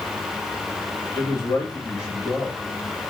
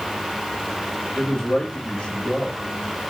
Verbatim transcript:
It was right that you should go.